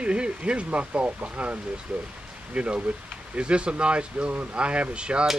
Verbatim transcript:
Here, here's my thought behind this, though. You know, but is this a nice gun? I haven't shot it.